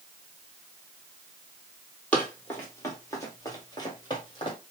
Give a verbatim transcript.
(no speech)